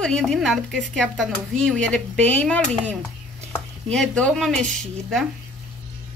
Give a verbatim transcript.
De nada, porque esse quiabo tá novinho e ele é bem molinho. E aí dou uma mexida.